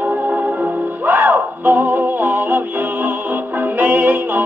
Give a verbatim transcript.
Well, all of you may know